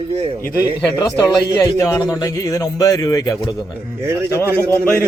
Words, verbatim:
ഇത് head rest ഉള്ള ഈ ഐറ്റം ആണെന്നുണ്ടെങ്കിൽ ഇതിന് ഒമ്പത് രൂപയ്ക്കാണ് കൊടുക്കുന്നത്. നമുക്ക് ഒമ്പതിന്